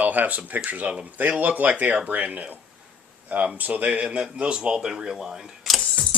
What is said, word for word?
I'll have some pictures of them. They look like they are brand new. Um, so they and th those have all been realigned.